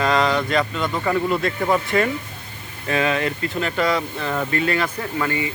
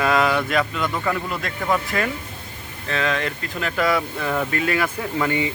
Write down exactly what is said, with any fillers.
যে আপনারা দোকানগুলো দেখতে পাচ্ছেন, এর পিছনে একটা বিল্ডিং আছে, মানে